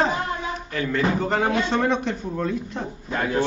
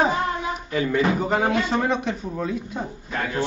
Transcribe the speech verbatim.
El médico gana mucho menos que el futbolista.